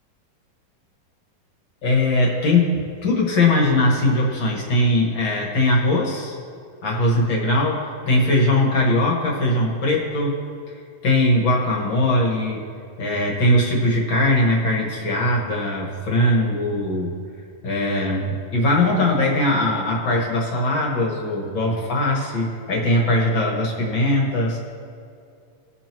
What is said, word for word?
É, tem tudo que você imaginar assim de opções. Tem, é, tem arroz, arroz integral, tem feijão carioca, feijão preto, tem guacamole, é, tem os tipos de carne, né? Carne desfiada, frango, é, e vai montando. Daí tem a, a parte das saladas, o, do alface, aí tem a parte da- das pimentas.